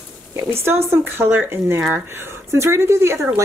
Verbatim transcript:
Yeah, we still have some color in there. Since we're going to do the other light